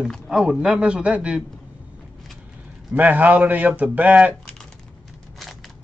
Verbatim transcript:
I would not mess with that dude. Matt Holliday up the bat.